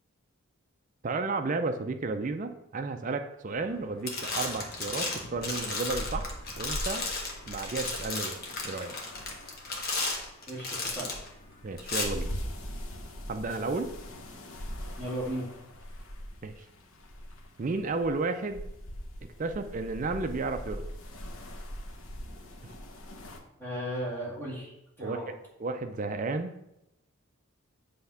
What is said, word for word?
تعالى نلعب لعبة يا صديقي لذيذة. أنا هسألك سؤال وأديك أربع اختيارات تختار منهم الإجابة الصح، وأنت بعديها تسألني إيه رأيك؟ ماشي اتفقنا. ماشي يلا بينا. هبدأ أنا الأول؟ يلا بينا. ماشي. مين أول واحد اكتشف إن النمل بيعرف يرقص؟ آه قول لي اختيارات. واحد واحد زهقان،